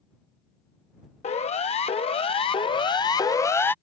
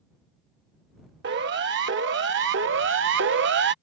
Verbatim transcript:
(no speech)